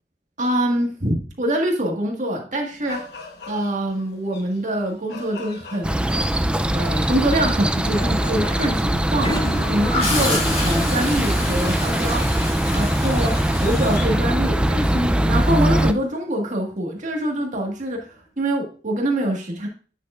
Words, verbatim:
嗯，我在律所工作，但是，嗯，我们的工作就是很，呃，工作量很就是就是看情况，比如说呃专利和商标，然后我主要做专利，然后我有很多中国客户，这个时候就导致，因为我跟他们有时差。